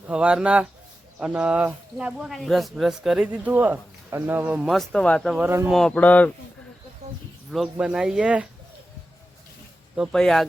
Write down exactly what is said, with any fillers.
સવારના અને brush brush કરી દીધું અને મસ્ત વાતાવરણમાં આપણે વ્લોગ બનાવીએ તો પછી